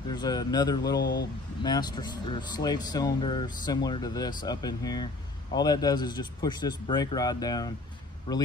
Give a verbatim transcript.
There's another little master or slave cylinder similar to this up in here. All that does is just push this brake rod down,